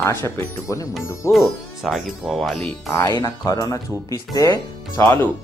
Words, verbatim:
ఆశ పెట్టుకొని ముందుకు సాగిపోవాలి. ఆయన కరుణ చూపిస్తే చాలు,